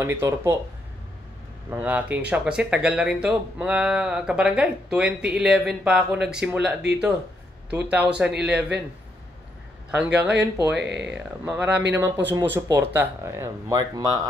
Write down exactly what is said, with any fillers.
monitor po ng aking shop. Kasi tagal na rin to mga kabarangay. twenty eleven pa ako nagsimula dito. two thousand eleven. Hanggang ngayon po, eh, marami naman po sumusuporta. Ayan, Mark Ma